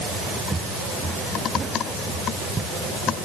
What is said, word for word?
(no speech)